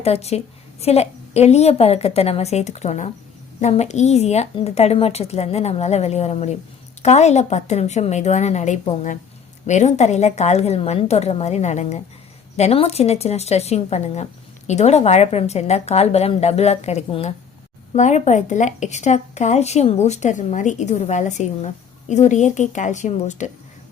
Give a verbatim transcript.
வச்சு சில எளிய பழக்கத்தை நம்ம சேர்த்துக்கிட்டோன்னா நம்ம ஈஸியாக இந்த தடுமாற்றத்துலேருந்து நம்மளால் வெளியே வர முடியும். காலையில் பத்து நிமிஷம் மெதுவான நடைப்போங்க. வெறும் தரையில் கால்கள் மண் தொடுற மாதிரி நடங்க. தினமும் சின்ன சின்ன ஸ்ட்ரெச்சிங் பண்ணுங்கள். இதோட வாழைப்பழம் சேர்ந்தால் கால் பலம் டபுளாக கிடைக்குங்க. வாழைப்பழத்தில் எக்ஸ்ட்ரா கால்சியம் பூஸ்டர் மாதிரி இது ஒரு வேலை செய்யுங்க. இது ஒரு இயற்கை கால்சியம் பூஸ்டர்.